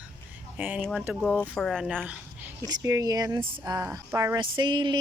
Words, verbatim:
and you want to go for an uh, experience uh, parasailing.